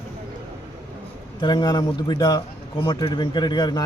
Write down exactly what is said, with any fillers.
తెలంగాణ ముద్దుబిడ్డ కోమటిరెడ్డి వెంకటరెడ్డి గారి